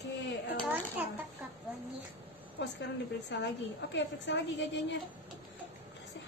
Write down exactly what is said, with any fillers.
Oke, Elsa. Oh, sekarang diperiksa lagi. Oke, periksa lagi gajahnya.